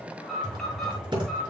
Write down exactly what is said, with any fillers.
(no speech)